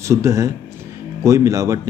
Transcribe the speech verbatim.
शुद्ध है, कोई मिलावट नहीं।